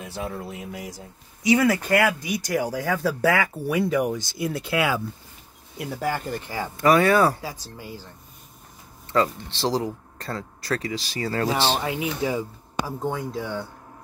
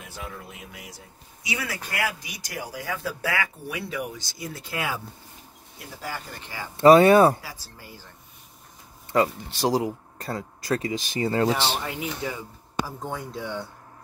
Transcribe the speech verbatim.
is utterly amazing. Even the cab detail, they have the back windows in the cab, in the back of the cab. Oh, yeah. That's amazing. Oh, it's a little kind of tricky to see in there. Let's... Now, I need to, I'm going to